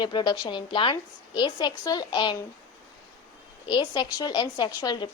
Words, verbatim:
reproduction in plants, asexual and asexual and sexual reproduction.